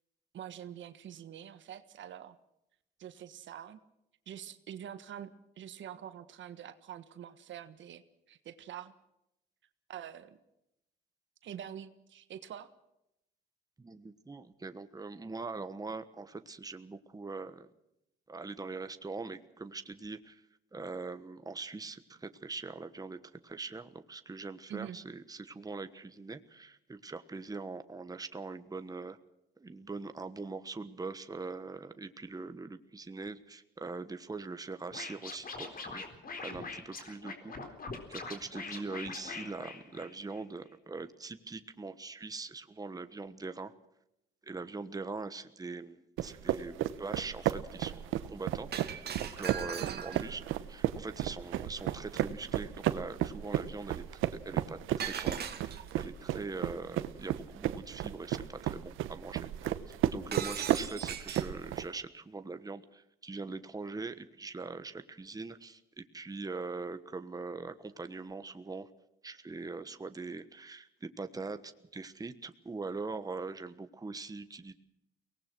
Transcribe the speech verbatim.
Moi, j'aime bien cuisiner, en fait, alors je fais ça. Je, suis- je suis en train, je suis encore en train d'apprendre comment faire des, des plats. Euh, eh ben oui. Et toi? Donc, du coup, ok, donc euh, moi, alors moi, en fait, j'aime beaucoup euh, aller dans les restaurants, mais comme je t'ai dit, euh, en Suisse, c'est très très cher, la viande est très très chère. Donc, ce que j'aime faire, Mhm. c'est c'est souvent la cuisiner et me faire plaisir en, en achetant une bonne euh, une bonne un bon morceau de bœuf euh, et puis le, le, le cuisiner. Euh, des fois, je le fais rassir aussi pour qu'il prenne un petit peu plus de goût. Car comme je t'ai dit euh, ici, la la viande euh, typiquement suisse, c'est souvent la viande d'airain. Et la viande d'airain, c'est des, c'est des vaches en fait qui sont combattantes. Donc leurs euh, leurs muscles, en fait, ils sont, ils sont très très musclés. Donc là, souvent la viande, elle est, très- elle est pas très tendre. Elle est très, euh, il y a beaucoup beaucoup de fibres et c'est pas très bon à manger. Donc euh, moi, ce que je fais, c'est que je, j'achète souvent de la viande qui vient de l'étranger et puis je la, je la cuisine. Et puis euh, comme euh, accompagnement, souvent, je fais euh, soit des, des patates, des frites, ou alors euh, j'aime beaucoup aussi utiliser